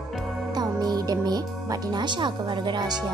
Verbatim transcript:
තව මේ ඉඩමේ වටිනා ශාක වර්ග රාශියක්